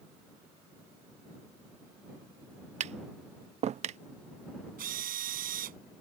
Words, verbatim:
(no speech)